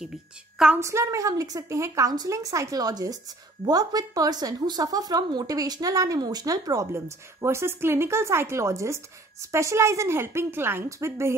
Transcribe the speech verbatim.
के बीच। काउंसलर में हम लिख सकते हैं counselling psychologists work with person who suffer from motivational and emotional problems versus clinical psychologist specialise in helping clients with